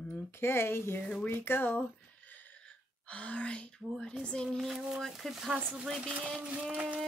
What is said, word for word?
Okay, here we go. All right, what is in here? What could possibly be in here?